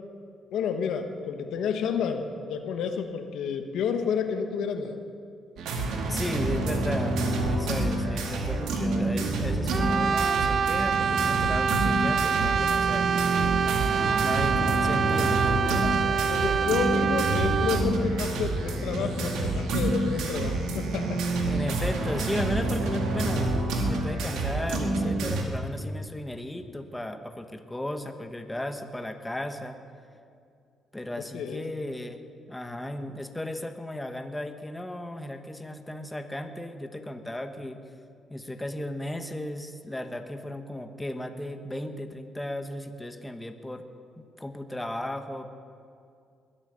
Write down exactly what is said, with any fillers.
Bueno, mira, con que tengas chamba, ya con eso, porque peor fuera que no tuvieras nada. Sí, es verdad. Es, es, es, en efecto, sí, al menos porque no, bueno, se puede cansar, etcétera, pero al menos tiene su dinerito para pa cualquier cosa, cualquier gasto, para la casa. Pero así sí. que, ajá, es peor estar como divagando ahí que no, ¿será que si no es tan sacante? Yo te contaba que estuve casi dos meses, la verdad que fueron como que más de veinte, treinta solicitudes que envié por CompuTrabajo,